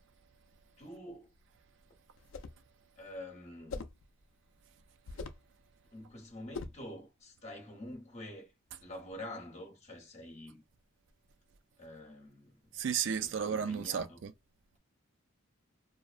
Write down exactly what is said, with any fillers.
tu ehm, in questo momento stai comunque lavorando, cioè sei ehm, Sì, sì, sto lavorando un impegnato? sacco.